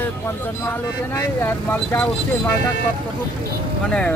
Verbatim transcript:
পঞ্চান্ন মাল ওঠে নাই, আর মাল যা উঠছে মালটা কতটুকু মানে